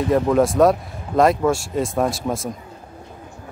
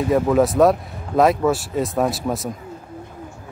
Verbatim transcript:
bo'lasizlar. Like bosish esdan chiqmasin.